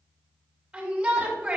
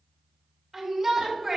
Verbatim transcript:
I'm not afraid.